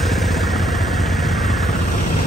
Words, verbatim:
(no speech)